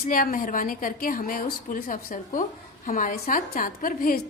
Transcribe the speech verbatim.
इसलिए आप मेहरबानी करके हमें उस पुलिस अफसर को हमारे साथ चाँद पर भेज